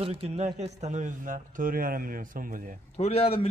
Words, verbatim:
Bir kunda herkes tanı özüne dört buçuk milyon so'm bo'lyapti. dört buçuk